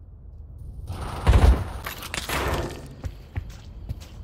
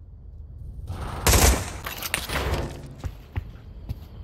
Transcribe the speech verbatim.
(no speech)